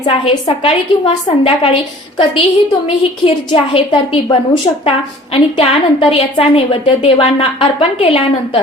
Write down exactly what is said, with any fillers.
आहे। सकाळी किंवा संध्याकाळी कधीही तुम्ही ही खीर जी आहे तर ती बनवू शकता आणि त्यानंतर याचा नैवेद्य देवांना अर्पण केल्यानंतर